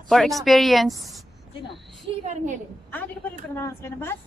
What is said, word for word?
For experience. Sino? Si Carmel. Ah, di ka pa rin pala nakakas ka ng bus?